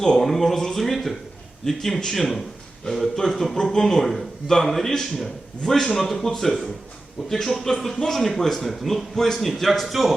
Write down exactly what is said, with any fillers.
Слово, не можу зрозуміти, яким чином той, хто пропонує дане рішення, вийшов на таку цифру. От якщо хтось тут може мені пояснити, ну поясніть, як з цього